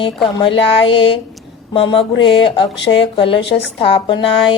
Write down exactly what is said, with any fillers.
कमलाये मम गृहे अक्षय कलश स्थापनाय